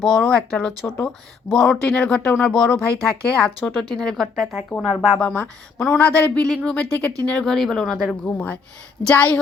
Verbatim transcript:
বড়, একটা হলো ছোট। বড় টিনের ঘরটা ওনার বড় ভাই থাকে, আর ছোট টিনের ঘরটায় থাকে ওনার বাবা মা। মানে ওনাদের বিল্ডিং রুমের থেকে টিনের ঘরেই বলে ওনাদের ঘুম হয়। যাই